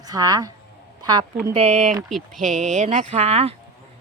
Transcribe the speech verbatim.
ค่ะทาปูนแดงปิดแผลนะคะ